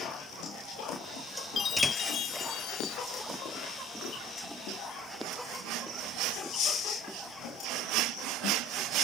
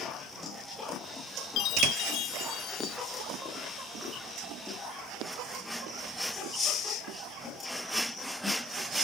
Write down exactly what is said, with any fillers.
(no speech)